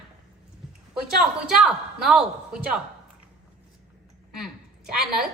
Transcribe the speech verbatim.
cùi cho cùi cho no cùi cho ừ cho ăn nữa